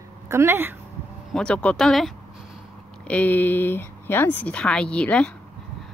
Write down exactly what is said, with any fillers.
咁咧，我就覺得咧，誒、呃、有陣時太熱咧，